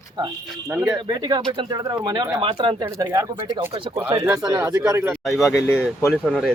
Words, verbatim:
ನನಗೆ ಭೇಟಿಗೆ ಆಗ್ಬೇಕಂತ ಹೇಳಿದ್ರೆ ಅವ್ರ ಮನೆಯವ್ರಿಗೆ ಮಾತ್ರ ಅಂತ ಹೇಳಿದ್ದಾರೆ, ಯಾರಿಗೂ ಭೇಟಿಗೆ ಅವಕಾಶ ಕೊಡ್ತಾ ಇಲ್ಲ. ಅಧಿಕಾರಿಗಳು ಇವಾಗ ಇಲ್ಲಿ ಪೊಲೀಸರು